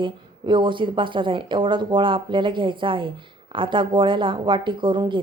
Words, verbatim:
व्यवस्थित बसला जाईल एवढाच गोळा आपल्याला घ्यायचा आहे. आता गोळ्याला वाटी करून घेते.